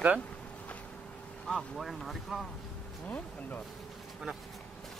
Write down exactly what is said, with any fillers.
Kan? Ah, gua yang narik lah. Hmm, kendor. Mana?